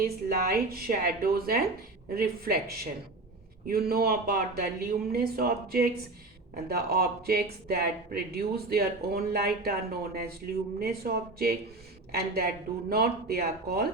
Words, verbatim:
is light, shadows and reflection. You know about the luminous objects, and the objects that produce their own light are known as luminous objects, and that do not, they are called